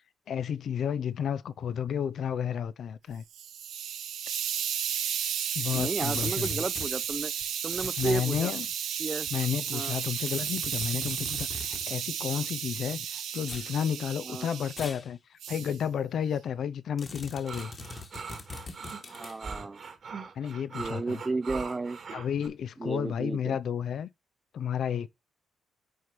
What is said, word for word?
ऐसी चीज है भाई, जितना उसको खोदोगे उतना वो गहरा होता जाता है। बहुत नहीं यार, सिंपल तुमने सा कुछ है। गलत पूछा। तुमने तुमने मुझसे ये मैंने पूछा कि ये। मैंने हाँ। पूछा तुमसे, गलत नहीं पूछा, मैंने तुमसे पूछा ऐसी कौन सी चीज है जो जितना निकालो हाँ। उतना बढ़ता जाता है। भाई गड्ढा बढ़ता ही जाता है भाई, जितना मिट्टी निकालोगे। हाँ, मैंने ये पूछा ये भी था। ठीक है भाई। अभी ये स्कोर भी भाई ठीक है। मेरा दो है, तुम्हारा एक।